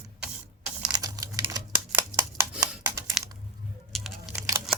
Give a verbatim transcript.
(no speech)